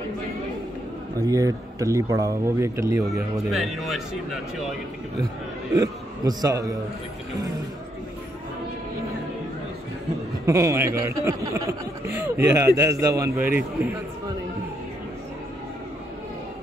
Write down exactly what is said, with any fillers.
और ये टल्ली पड़ा हुआ, वो भी एक टल्ली हो गया, वो देखो गुस्सा हो गया। Oh my god. Yeah, that's the one very